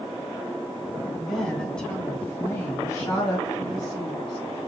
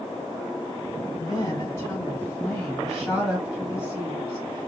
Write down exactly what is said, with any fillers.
Then a tongue of flame shot up from the seams.